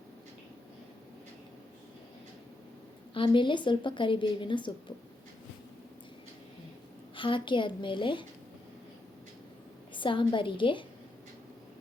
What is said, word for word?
ಆಮೇಲೆ ಸ್ವಲ್ಪ ಕರಿಬೇವಿನ ಸೊಪ್ಪು ಹಾಕಿ ಆದಮೇಲೆ ಸಾಂಬಾರಿಗೆ